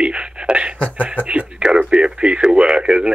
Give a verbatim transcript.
He's got to be a piece of work, hasn't